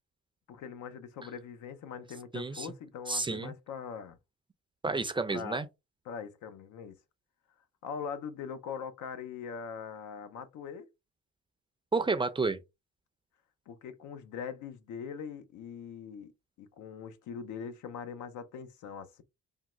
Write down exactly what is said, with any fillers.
porque ele manja de sobrevivência, mas não tem muita Sim, sim. força, então eu acho que é mais Sim. pra, Faísca mesmo, pra, né? pra isso mesmo, é isso. Ao lado dele eu colocaria Matuê, Por que Matuê? porque com os dreads dele e, e com o estilo dele ele chamaria mais atenção, assim.